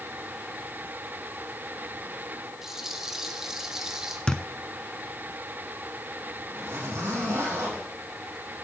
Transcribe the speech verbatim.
(no speech)